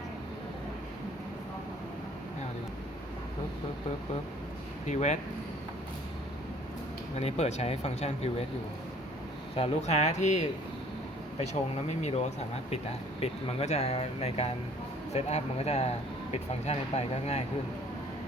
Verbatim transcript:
ไม่เอาดีกว่าปึ๊บปึ๊บปึ๊บปึ๊บ private อันนี้เปิดใช้ฟังก์ชัน private อยู่สำหรับลูกค้าที่ไปชงแล้วไม่มีโรสสามารถปิดได้ปิดมันก็จะในการเซตอัพมันก็จะปิดฟังก์ชันนี้ไปก็ง่ายขึ้น